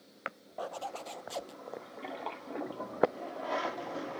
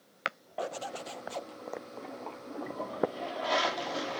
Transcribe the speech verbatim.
(no speech)